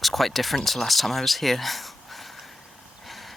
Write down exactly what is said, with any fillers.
It's quite different to last time I was here.